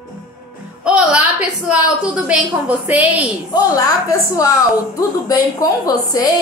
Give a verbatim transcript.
Olá pessoal, tudo bem com vocês? Olá pessoal, tudo bem com vocês?